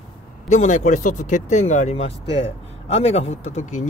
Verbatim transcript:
でもね、これ一つ欠点がありまして、雨が降った時に